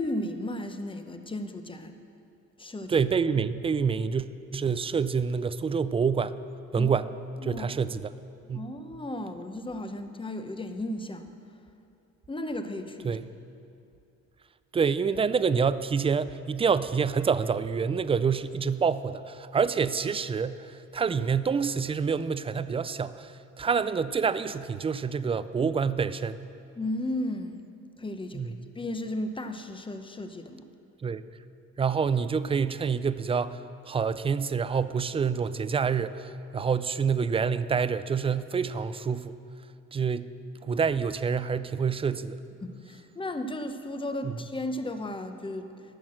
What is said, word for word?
域名吗？还是哪个建筑家设计？对，贝聿铭，贝聿铭就是设计的那个苏州博物馆本馆，就是他设计的。嗯、哦，我是说好像对他有有点印象，那那个可以去。对。对，因为在那个你要提前，一定要提前很早很早预约，那个就是一直爆火的。而且其实它里面东西其实没有那么全，它比较小。它的那个最大的艺术品就是这个博物馆本身。嗯，可以理解，可以理解，毕竟是这么大师设设计的嘛。对，然后你就可以趁一个比较好的天气，然后不是那种节假日，然后去那个园林待着，就是非常舒服。就是古代有钱人还是挺会设计的。那就是苏州的天气的话，就是